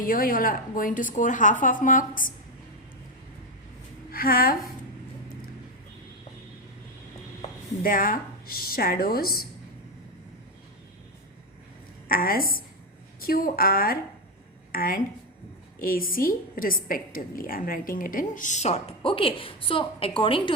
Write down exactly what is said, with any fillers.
here you are going to score half of marks. Have their shadows as Q R and A C respectively. I am writing it in short. Okay, so according to